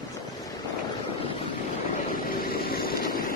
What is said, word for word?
(no speech)